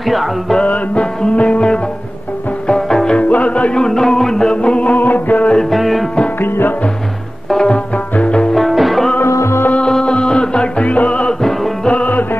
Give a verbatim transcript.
على نصمي وغيونون مقادير فقيا